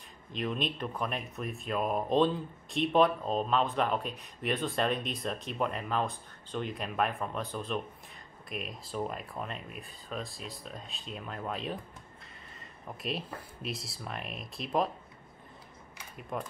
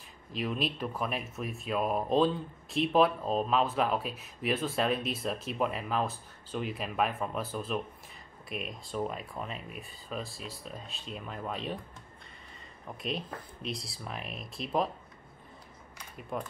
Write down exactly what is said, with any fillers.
you need to connect with your own keyboard or mouse lah. Okay, we also selling this uh, keyboard and mouse, so you can buy from us also. Okay, so I connect with, first is the H D M I wire. Okay, this is my keyboard keyboard